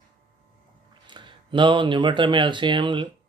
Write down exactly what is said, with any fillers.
Now numerator में L C M